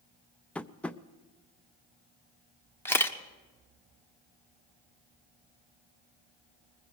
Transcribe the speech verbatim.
(no speech)